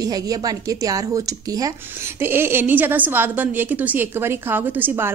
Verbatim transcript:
हैगी बन के तैयार हो चुकी है। तो ये इन्नी ज़्यादा स्वाद बनती है कि तुसीं एक बारी खाओगे तुसीं बार